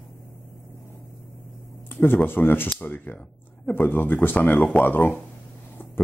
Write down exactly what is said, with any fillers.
Questi qua sono gli accessori che ha. E poi dotato di questo anello quadro